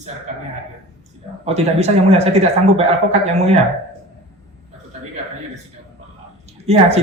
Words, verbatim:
Kami hadir. Tidak. Oh tidak bisa yang mulia, saya tidak sanggup bayar advokat yang mulia. Tetapi katanya ada sidang tempat lain. Iya.